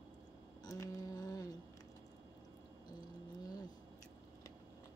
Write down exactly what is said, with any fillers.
อืมอืม